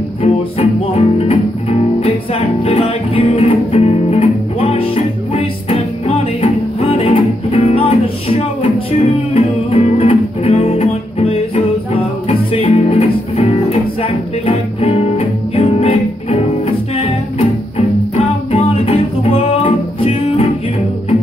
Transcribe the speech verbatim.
for someone exactly like you. Why should we spend money, honey, on the show and tune? No one plays those love scenes exactly like you. You make me understand. I wanna give the world to you.